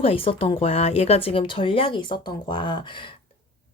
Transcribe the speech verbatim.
가 있었던 거야. 얘가 지금 전략이 있었던 거야.